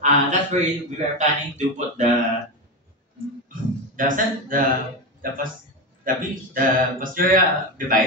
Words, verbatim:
Uh, that's where we are planning to put the the the the the, the, the posterior divider.